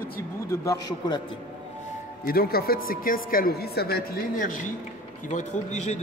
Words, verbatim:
Petit bout de barre chocolatée. Et donc en fait ces quinze calories, ça va être l'énergie qu'ils vont être obligés de